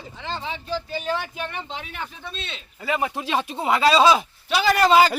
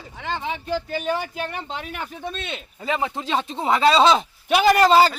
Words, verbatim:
અરે વાઘ જો તેલ લેવા ચેગડા મારી નાખશો તમે. એટલે મથુરજી હચુકો વાઘ આવ્યો હો. ચોગડે વાઘ.